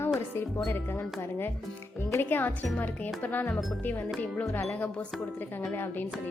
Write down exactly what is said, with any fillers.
ஒரு சிரிப்போடு இருக்காங்கன்னு பாருங்கள். எங்களுக்கே ஆச்சரியமாக இருக்குது, எப்படின்னா நம்ம குட்டி வந்துட்டு இவ்வளோ ஒரு அழகாக போஸ் கொடுத்துருக்காங்களே அப்படின்னு சொல்லி.